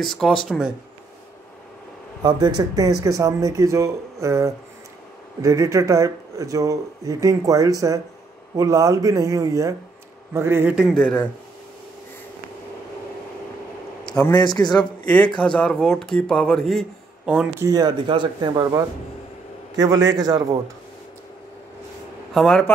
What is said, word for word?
इस कॉस्ट में आप देख सकते हैं इसके सामने की जो रेडिएटर टाइप जो हीटिंग कॉइल्स है वो लाल भी नहीं हुई है, मगर ये हीटिंग दे रहा है। हमने इसकी सिर्फ एक हज़ार वोल्ट की पावर ही ऑन की है, दिखा सकते हैं बार बार, केवल एक हज़ार वोल्ट हमारे पास